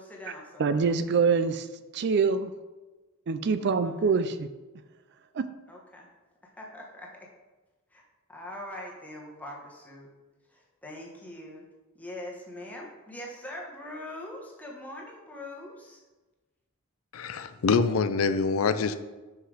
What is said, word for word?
Sit down. So. I just go and chill and keep on pushing. Okay. All right. All right then, with Barbara Sue. Thank you. Yes, ma'am. Yes, sir, Bruce. Good morning, Bruce. Good morning, everyone. I just